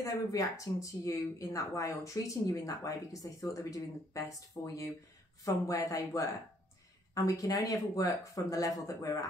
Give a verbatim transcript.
they were reacting to you in that way or treating you in that way because they thought they were doing the best for you from where they were. And we can only ever work from the level that we're at.